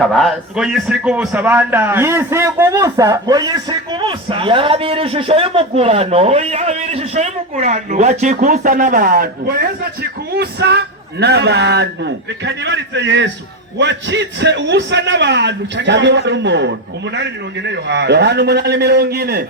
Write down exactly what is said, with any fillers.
tabazi ngo yisiga ubusa banda yisiga ubusa ngo yisiga ubusa yabira ishusho y'umugurano ngo yabira ishusho y'umugurano wacikusa n'abantu ngo Yesu acikusa n'abantu reka nibaritse Yesu wacitse ubusa n'abantu cyangwa umuntu umunani mirongo ine Yohana Yohana umunani mirongo ine